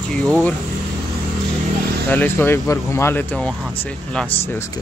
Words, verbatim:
की ओर। पहले इसको एक बार घुमा लेते हैं वहाँ से लास्ट से उसके